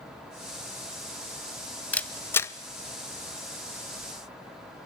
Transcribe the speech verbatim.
(no speech)